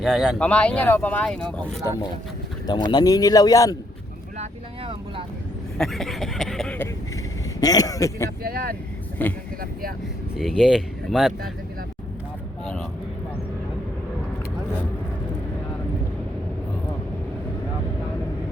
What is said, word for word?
Yan, yan. Pamain yan, yan. O, pamain, o. Oh, kita mo. Kita mo, naninilaw yan. Mambulati lang yan, mambulati. Tilapia yan. Tilapia. Sige, amat. Ano?